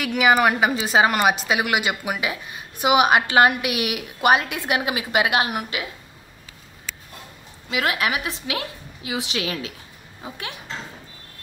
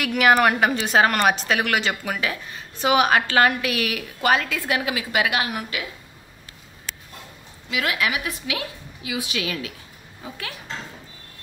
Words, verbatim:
జ్ఞానం అంటాం చూసారా మనం అచ్చ తెలుగులో చెప్పుకుంటే. సో అట్లాంటి క్వాలిటీస్ కనుక మీకు పెరగాలనుంటే మీరు అమెథిస్ట్ని యూజ్ చేయండి. ఓకే.